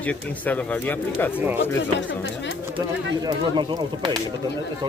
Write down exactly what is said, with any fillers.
Gdzie instalowali aplikację śledzącą, nie? Ja mam tą autopay, bo ten